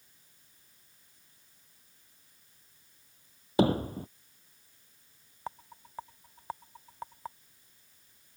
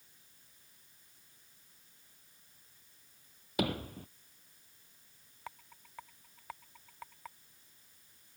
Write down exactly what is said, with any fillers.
(no speech)